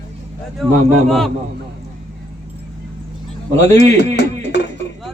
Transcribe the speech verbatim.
માં માં માં બલાદેવી